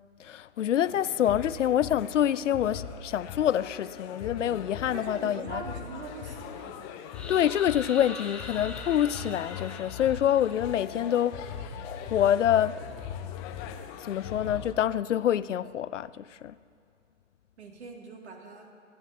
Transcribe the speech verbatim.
我觉得在死亡之前，我想做一些我想做的事情。我觉得没有遗憾的话，倒也还。对，这个就是问题，可能突如其来，就是所以说，我觉得每天都活的，怎么说呢？就当成最后一天活吧，就是。每天你就把它